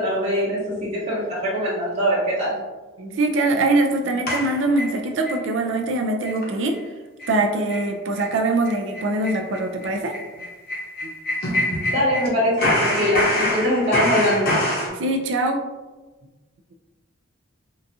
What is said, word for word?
no me di en esos sitios que me estás recomendando, a ver qué tal. Sí, claro, ahí después también te mando un mensajito porque bueno, ahorita ya me tengo que ir para que pues acabemos de ponernos de acuerdo, ¿te parece? Dale, me parece. Sí, entonces estamos hablando. Sí, chao.